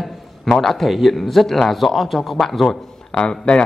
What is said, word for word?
nó đã thể hiện rất là rõ cho các bạn rồi. À, đây là